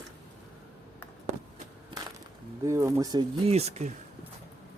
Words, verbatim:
Дивимося диски.